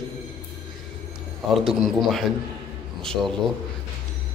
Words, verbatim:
عرض جمجمة حلو ما شاء الله.